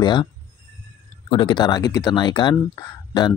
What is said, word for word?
ya. Udah kita rakit, kita naikkan, dan